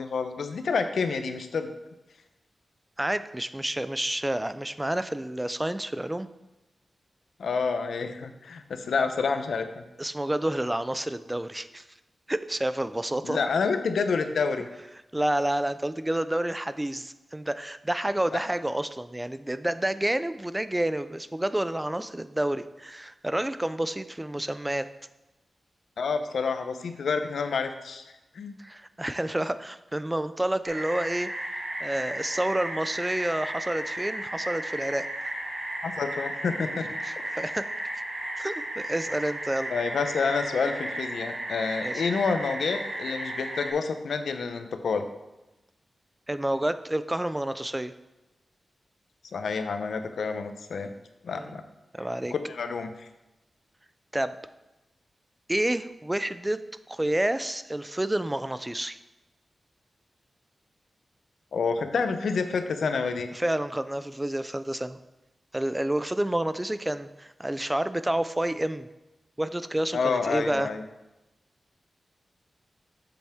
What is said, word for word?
خالص، بس دي تبع الكيمياء دي مش طب. عادي، مش مش مش مش معانا في الساينس في العلوم. اه ايوه بس لا بصراحة مش عارفها. اسمه جدول العناصر الدوري. شايف البساطة؟ لا انا قلت الجدول الدوري. لا لا لا، انت قلت الجدول الدوري الحديث. انت ده حاجة وده حاجة اصلا، يعني ده ده ده جانب وده جانب، اسمه جدول العناصر الدوري. الراجل كان بسيط في المسميات. اه بصراحة بسيط لدرجة ان انا ما عرفتش. اللي هو من منطلق اللي هو ايه، آه، الثورة المصرية حصلت فين؟ حصلت في العراق. حصل فعلا. اسأل انت يلا. طيب هسأل انا سؤال في الفيزياء. آه ايه اسأل. نوع الموجات اللي مش بيحتاج وسط مادي للانتقال؟ الموجات الكهرومغناطيسية. صحيح، عمليات الكهرومغناطيسية. لا مم. لا، عيب كل عليك. العلوم. طب ايه وحدة قياس الفيض المغناطيسي؟ وخدتها في الفيزياء في ثالثة ثانوي دي. فعلا خدناها في الفيزياء في ثالثة ثانوي. ال- الفيض المغناطيسي كان الشعار بتاعه فاي ام، وحدة قياسه كانت اه ايه ايوه بقى؟ ايوه.